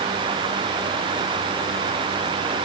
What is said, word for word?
(no speech)